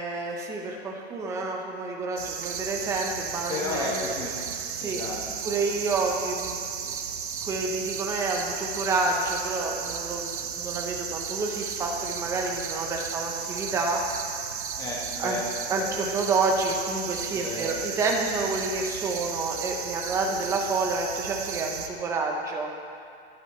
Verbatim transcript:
Eh, sì, per qualcuno è una forma di coraggio, come per esempio banalmente. Sì, pure io che quelli dicono eh, ho avuto coraggio, però non, lo, non la vedo tanto così, il fatto che magari mi sono aperta un'attività eh, al, eh. al giorno d'oggi, comunque sì, è vero, i tempi sono quelli che sono e mi ha dato della folla, ho detto certo che hai avuto coraggio.